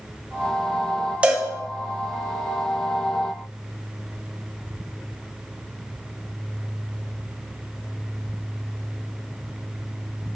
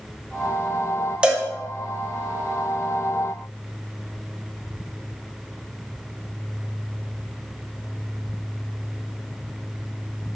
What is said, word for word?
(no speech)